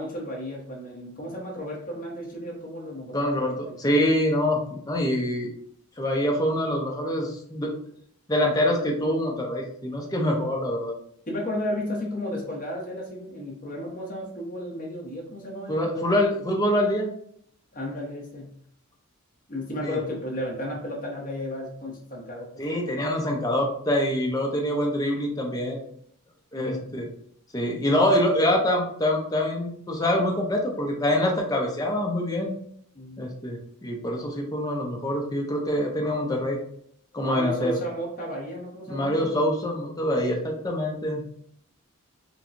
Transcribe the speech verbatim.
mucho el Bahía con el, ¿cómo se llama? Roberto Hernández junior, ¿cómo lo nombró? Don Roberto, sí, no, no, y el Bahía fue uno de los mejores de, delanteros que tuvo Monterrey, si no es que mejor, la verdad. Sí me acuerdo de haber visto así como descolgadas, era así en el programa, ¿cómo se llama? Fútbol al mediodía, ¿cómo se llama? ¿Fútbol, fútbol al día? Ándale, este. Sí me acuerdo que pues, le aventaban la pelota larga y iba con su zancadota. Sí, tenía una zancadota y luego tenía buen dribbling también. Este, sí, y luego era también, pues era muy completo, porque también hasta cabeceaba muy bien. Este, y por eso sí fue uno de los mejores que yo creo que tenía Monterrey. Como Mario Sousa Mota Bahía, ¿no? Mario Sousa Mota Bahía, exactamente.